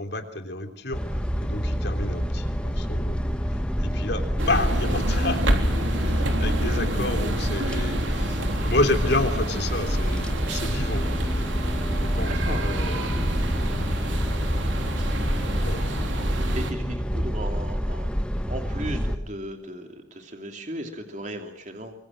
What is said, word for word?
combat que t'as des ruptures, et donc il termine un petit morceau. Et puis là, bam, il repart avec des accords. Donc c'est... Moi j'aime bien en fait, c'est ça, c'est, c'est vivant. Et, et du coup, en, en plus de, de, de ce monsieur, est-ce que tu aurais éventuellement